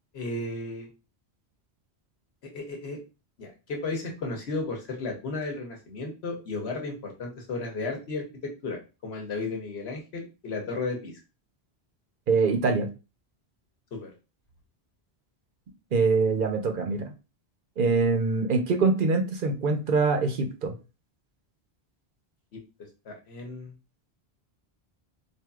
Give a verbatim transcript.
Eh, eh, eh, eh, eh, ya. ¿Qué país es conocido por ser la cuna del Renacimiento y hogar de importantes obras de arte y arquitectura, como el David de Miguel Ángel y la Torre de Pisa? Eh, Italia. Súper. Eh, ya me toca, mira. Em, ¿en qué continente se encuentra Egipto? Egipto está en